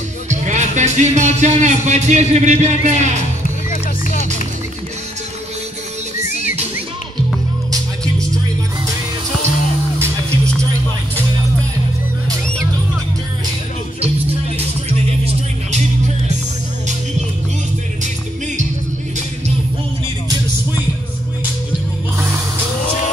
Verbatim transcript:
Константин Молчанов, поддержим, ребята!